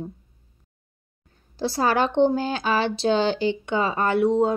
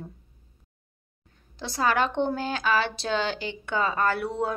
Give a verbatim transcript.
तो सारा को मैं आज एक आलू और